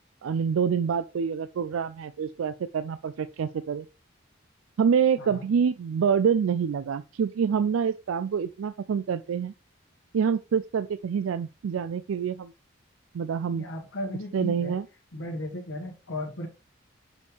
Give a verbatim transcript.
I mean दो दिन बाद कोई अगर प्रोग्राम है तो इसको ऐसे करना, परफेक्ट कैसे करें। हमें हाँ। कभी बर्डन नहीं लगा, क्योंकि हम ना इस काम को इतना पसंद करते हैं कि हम स्विच करके कहीं जाने जाने के लिए हम, मतलब हम ये आपका वैसे सोचते नहीं ठीक है, हैं। बट जैसे क्या है ना, कॉर्पोरेट